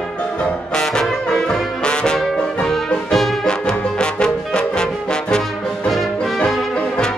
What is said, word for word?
(no speech)